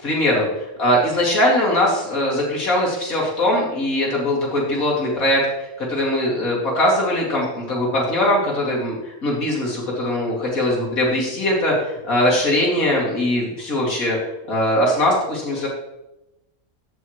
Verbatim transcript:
К примеру, а, изначально у нас, э, заключалось всё в том, и это был такой пилотный проект, который мы, э, показывали ком как бы партнерам, которым, ну, бизнесу, которому хотелось бы приобрести это, а, расширение и всю вообще, а, оснастку с ним со